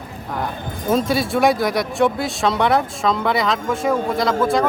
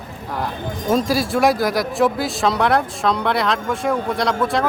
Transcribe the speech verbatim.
উনত্রিশ জুলাই দু হাজার চব্বিশ সোমবার সোমবারে হাট বসে উপজেলা বোচাগঞ্জ।